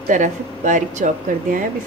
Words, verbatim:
तरह से बारीक चॉप कर दिया है। अब